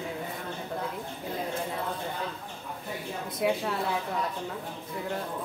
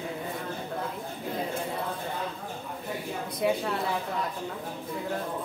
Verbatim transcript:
പദ്ധതി ജില്ലകളിലെ വിശേഷാലായിട്ട് നടക്കുന്ന പിതൃ